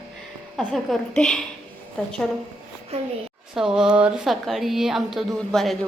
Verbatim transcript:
असं करते. तर चलो. सवर सकाळी आमचं दूध बऱ्याच